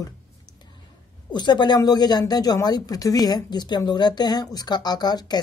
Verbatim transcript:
उससे पहले हम लोग ये जानते हैं जो हमारी पृथ्वी है जिस पे हम लोग रहते हैं उसका आकार कैसा